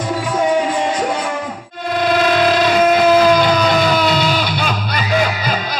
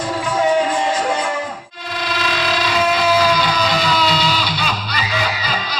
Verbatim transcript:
(no speech)